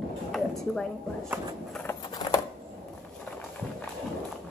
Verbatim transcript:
We have two biting flesh.